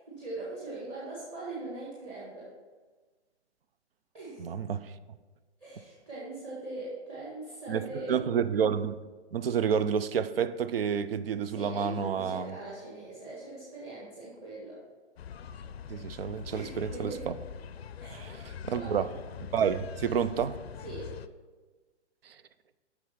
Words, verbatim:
Giuro, cioè mi guarda a spalle e non è il club. Mamma mia. Pensa te, pensa In te. effetti, non so se ricordi, non so se ricordi lo schiaffetto che, che diede sulla Sì, e mano infatti a... c'era cinese, c'è l'esperienza in quello. Sì, sì, c'ha c'ha l'esperienza alle spalle. Allora, Vabbè, vai, sei pronta? sì, sì.